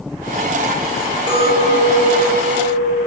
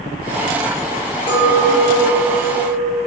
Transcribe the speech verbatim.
(no speech)